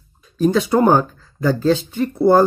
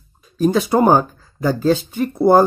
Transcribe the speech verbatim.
In the stomach, the gastric wall